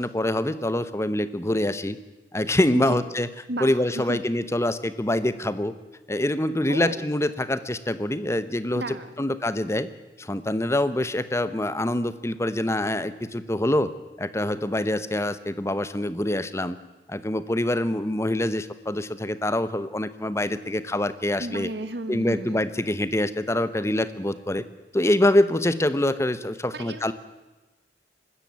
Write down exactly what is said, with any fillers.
পরে হবে চলো সবাই মিলে একটু ঘুরে আসি। আ কিংবা হচ্ছে বাহ! পরিবারের সবাইকে নিয়ে চলো আজকে একটু বাইরে খাবো। এ এরকম একটু রিল্যাক্সড মুড এ থাকার চেষ্টা করি। অ্যা যেগুলো হচ্ছে না। প্রচন্ড কাজে দেয়। সন্তানেরাও বেশ একটা মা আনন্দ ফিল করে যে না অ্যা কিছু তো হলো। একটা হয়তো বাইরে আজকে আজকে একটু বাবার সঙ্গে ঘুরে আসলাম। আ কিংবা পরিবারের ম মহিলা যেসব সদস্য থাকে তারাও হ অনেক সময় বাইরে থেকে খাবার খেয়ে আসলে বাইরে হুম, কিংবা হুম। একটু বাইরে থেকে হেঁটে আসলে তারাও একটা রিল্যাক্স বোধ করে। তো এইভাবে প্রচেষ্টাগুলো একটা স মানে সবসময় চাল